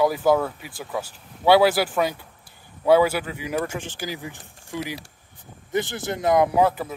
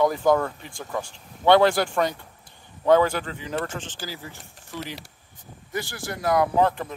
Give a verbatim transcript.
cauliflower pizza crust. Y Y Z Frank, Y Y Z Review. Never trust a skinny foodie. This is in uh, Markham.